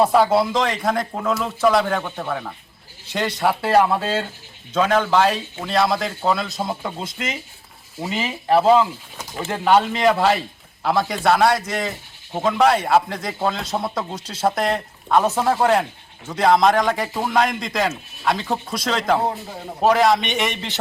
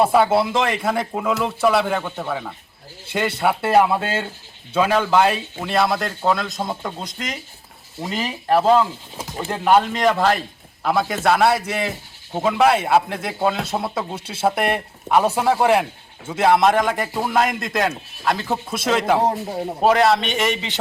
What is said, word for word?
পচা গন্ধ, এখানে কোনো লোক চলাফেরা করতে পারে না। সেই সাথে আমাদের জয়নাল ভাই, উনি আমাদের কর্নেল সমর্থ গোষ্ঠী, উনি এবং ওই যে নালমিয়া ভাই আমাকে জানায় যে খোকন ভাই আপনি যে কর্নেল সমর্থ গোষ্ঠীর সাথে আলোচনা করেন, যদি আমার এলাকায় একটু উন্নয়ন দিতেন আমি খুব খুশি হইতাম। পরে আমি এই বিষয়